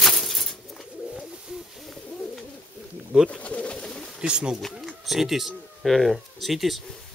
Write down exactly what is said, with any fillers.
Good. This is no good. See this. Yeah, yeah. See this.